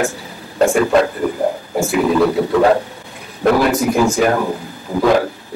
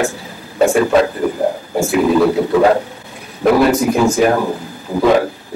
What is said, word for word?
va a ser parte de la serie electoral. Da una exigencia muy puntual